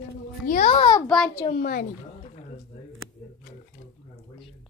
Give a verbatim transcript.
You're a bunch of money.